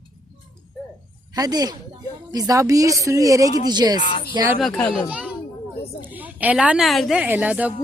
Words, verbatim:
Hadi. Biz daha bir sürü yere gideceğiz. Gel bakalım. Ela nerede? Ela da bu.